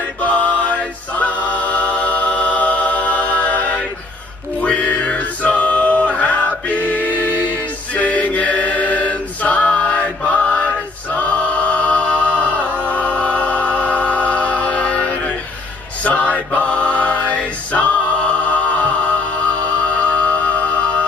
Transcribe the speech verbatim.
Side by side, we're so happy singing side by side, side by side.